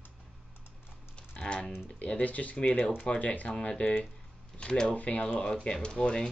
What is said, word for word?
And yeah, this is just gonna be a little project I'm gonna do. Just a little thing I thought I'd get recording.